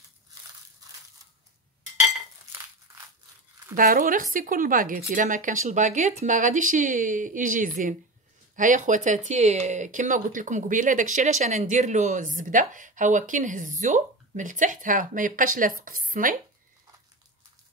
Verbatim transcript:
ضروري خص يكون الباكيت، الا ما كانش الباكيت ما غاديش يجي زين. هيا خواتاتي كما قلت لكم قبيله داكشي علاش انا ندير له الزبده. ها هو كي نهزو من التحت ها ما يبقاش لاصق في الصني.